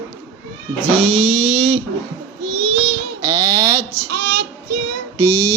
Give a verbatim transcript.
G H T